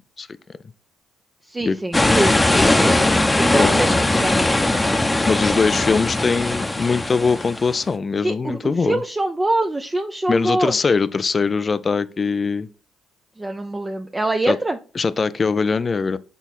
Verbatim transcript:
Sei quem é. Sim, e... sim. Mas os dois filmes têm muita boa pontuação, mesmo sim, muito boa. Os filmes são bons, os filmes são Menos bons. Menos o terceiro, o terceiro já está aqui... Já não me lembro. Ela já, entra? Já está aqui a Ovelha Negra.